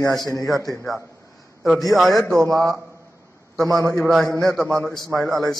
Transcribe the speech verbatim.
ညာရှင်တွေကတင်ပြအဲ့တော့ဒီအာယတ်တော်မှာတမန်တော်အစ္စမာအီလ်နဲ့တမန်တော်အစ္စမာအီလ် အလိုင်